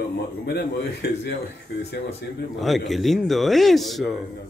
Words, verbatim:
¿Cómo era? Que decíamos siempre. Ay, qué lindo eso.